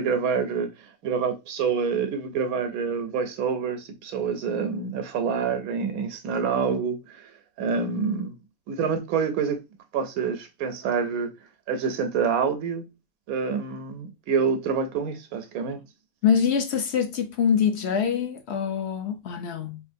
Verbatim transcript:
gravar, gravar, pessoa, gravar voiceovers e pessoas a, a falar, a, a ensinar algo. Um, literalmente qualquer coisa que possas pensar adjacente a áudio, um, eu trabalho com isso, basicamente. Mas vieste a ser tipo um D J ou, ou não?